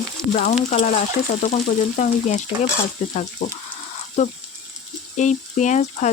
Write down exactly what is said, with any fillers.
Brown colour আসে ততক্ষণ পর্যন্ত আমি পেঁয়াজটাকে ভাজতে থাকবো। তো এই পেঁয়াজ